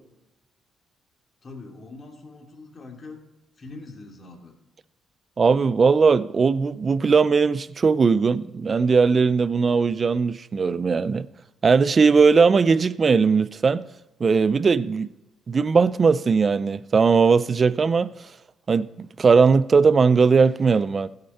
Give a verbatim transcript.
Tabii ondan sonra oturur kanka film izleriz abi. Abi valla o bu, bu plan benim için çok uygun. Ben diğerlerinin de buna uyacağını düşünüyorum yani. Her şeyi böyle ama gecikmeyelim lütfen. Ve bir de gü- gün batmasın yani. Tamam hava sıcak ama hani karanlıkta da mangalı yakmayalım ha.